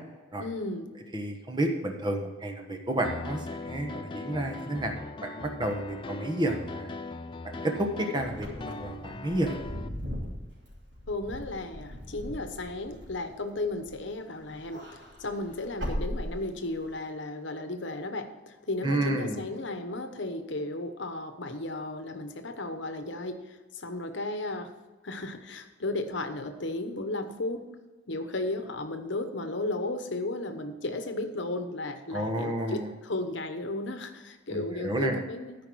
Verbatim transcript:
Rồi, Ừm. vậy thì không biết bình thường một ngày làm việc của bạn nó sẽ, gọi là, diễn ra như thế nào? Bạn bắt đầu làm việc vào mấy giờ và bạn kết thúc cái ca làm việc của mình vào khoảng mấy giờ? Thường á là chín giờ sáng là công ty mình sẽ vào làm, xong mình sẽ làm việc đến khoảng năm giờ chiều là là, gọi là, đi về đó bạn. Thì nếu mà chín giờ Ừm, sáng làm á thì, kiểu, ờ, bảy giờ là mình sẽ bắt đầu, gọi là, dậy, xong rồi cái, a, lướt điện thoại nửa tiếng, bốn lăm phút. Nhiều khi á hả, mình lướt mà lố lố xíu á là mình trễ xe buýt luôn, là ồ, là, kiểu, chuyện thường ngày luôn á. Kiểu, mình nhiều hiểu khi nè. mà cái